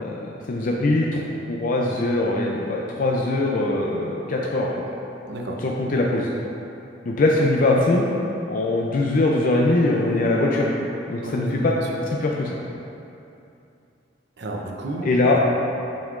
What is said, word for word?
Heu, ça nous a pris trois heures, ouais, ouais, trois heures, heu, quatre heures, quoi, D'accord. sans compter la pause. Donc là, si on y va à fond, en deux heures, deux heures et demie, on est à la voiture. Donc ça nous fait pas Bien sûr. si peur que ça. Alors du coup Et là